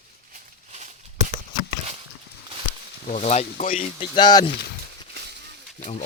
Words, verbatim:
Buộc lạnh coi tích ra đi.